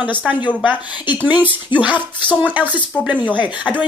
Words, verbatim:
understand Yoruba, it means you have someone else's problem in your head. I don't